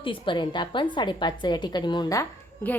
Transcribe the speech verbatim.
तीस पर्यंत आपण साडेपाचचा या ठिकाणी मोंडा घ्यायचा.